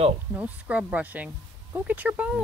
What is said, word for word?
Oh. No scrub brushing. Go get your bone.